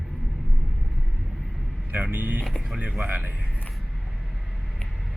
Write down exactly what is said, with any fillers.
แถวนี้เขาเรียกว่าอะไร